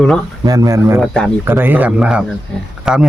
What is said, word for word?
เนาะแม่นแม่นแม่นก็ได้กันนะครับตาม